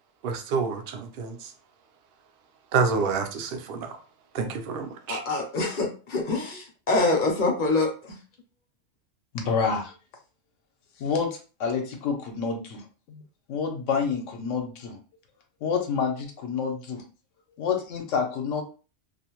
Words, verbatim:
We're still world champions. That's all I have to say for now. Thank you very much. Uh, uh, what's up, look? Bruh. What Atletico could not do, what Bayern could not do, what Madrid could not do, what Inter could not